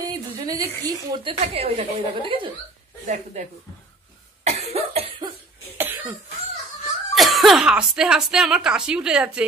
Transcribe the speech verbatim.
এই দুজনে যে কি করতে থাকে ওই দেখো ওই দেখো দেখেছো দেখো দেখো হাসতে হাসতে আমার কাশি উঠে যাচ্ছে।